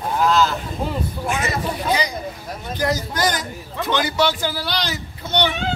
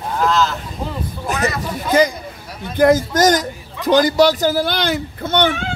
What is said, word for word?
Ah. You can't, you can't spin it. twenty bucks on the line. Come on.